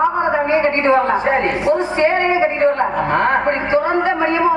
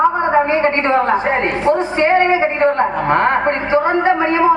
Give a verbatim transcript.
ஆவண தவணையை கட்டிட்டு வரலாம். சரி, ஒரு சேலையை கட்டிட்டு வரலாம். இப்படி துறந்த மணியமும்